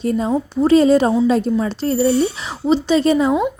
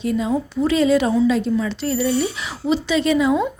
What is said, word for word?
ನಾವು ಪೂರಿಯಲ್ಲಿ ರೌಂಡಾಗಿ ಮಾಡ್ತೀವಿ. ಇದರಲ್ಲಿ ಉದ್ದಗೆ ನಾವು